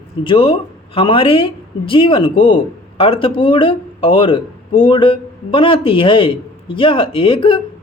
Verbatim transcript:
जो हमारे जीवन को अर्थपूर्ण और पूर्ण बनाती है। यह एक